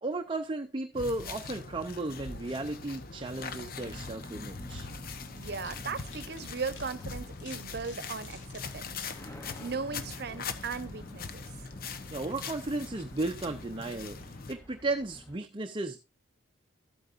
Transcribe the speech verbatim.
Overconfident people often crumble when reality challenges their self image. Yeah, that's because real confidence is built on acceptance, knowing strengths and weaknesses. Yeah, overconfidence is built on denial. It pretends weaknesses